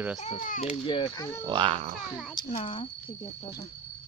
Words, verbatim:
Rostos. Wow. No, figure тоже.